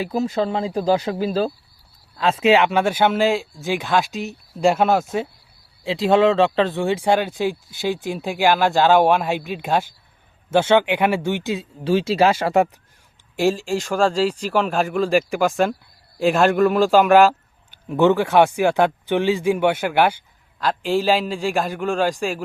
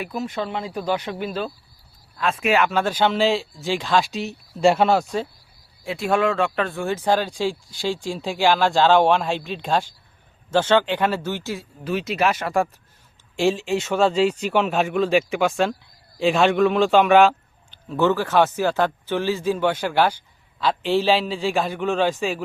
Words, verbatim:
আসসালামু আলাইকুম সম্মানিত দর্শকবৃন্দ, আজকে আপনাদের সামনে যে ঘাসটি দেখানো হচ্ছে এটি হলো ডক্টর জহির স্যারের সেই সেই চীন থেকে আনা যারা ওয়ান হাইব্রিড ঘাস। দর্শক, এখানে দুইটি দুইটি ঘাস অর্থাৎ এই এই সোজা যেই চিকন ঘাসগুলো দেখতে পাচ্ছেন এই ঘাসগুলো মূলত আমরা গরুকে খাওয়াচ্ছি, অর্থাৎ চল্লিশ দিন বয়সের ঘাস। আর এই লাইনে যে ঘাসগুলো রয়েছে এগুলো